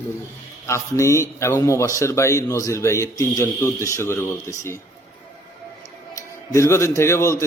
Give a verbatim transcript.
আপনি এবং মোবাশ্বের ভাই, নজির ভাই, এই তিনজনকে উদ্দেশ্য করে বলতেছি। দীর্ঘদিন থেকে বলতে